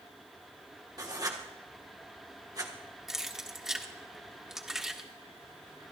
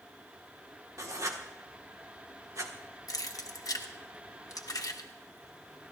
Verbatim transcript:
(no speech)